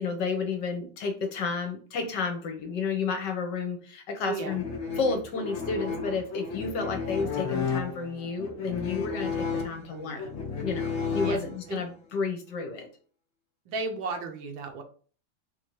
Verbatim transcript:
you know, they would even take the time take time for you. You know, you might have a room a Oh, yeah. classroom full of twenty students, but if if you felt like they was taking the time for you, then you were gonna take the time to learn, you know? You Yeah. wasn't just gonna breeze through it. They water you that way.